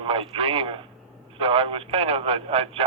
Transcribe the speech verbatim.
my dream. So I was kind of a, a